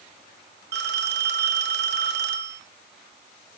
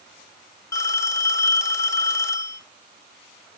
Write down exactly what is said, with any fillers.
(no speech)